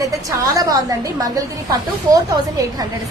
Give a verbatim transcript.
అయితే చాలా బాగుందండి. మంగళగిరి పట్టు ఫోర్ థౌసండ్ ఎయిట్ హండ్రెడ్